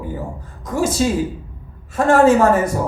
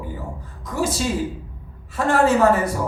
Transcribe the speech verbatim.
그것이 하나님 안에서